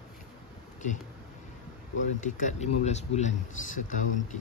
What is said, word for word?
Okey. Warranty card lima belas bulan, setahun